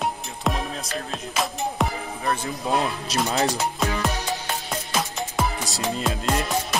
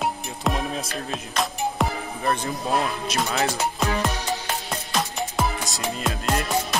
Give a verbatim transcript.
E eu tomando minha cervejinha. Lugarzinho bom demais, ó. Piscininha ali.